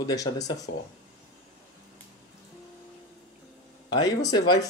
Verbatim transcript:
Vou deixar dessa forma. Aí você vai